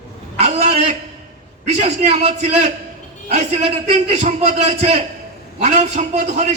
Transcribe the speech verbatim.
আল্লাহর এক বিশেষ নিয়ামত সিলেট। এই সিলেটে তিনটি সম্পদ রয়েছে, মানব সম্পদ, খনিজ